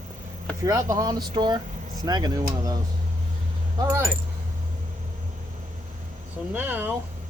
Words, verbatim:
If you're at the Honda store, snag a new one of those. Alright, so now